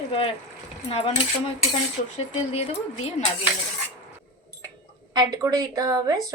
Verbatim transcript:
এবার নামানোর সময় একটুখানি সর্ষের তেল দিয়ে দেবো, দিয়ে নামিয়ে নেবো। অ্যাড করে দিতে হবে